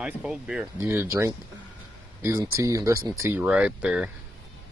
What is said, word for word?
Nice cold beer. You need a drink? Using tea, invest in tea right there.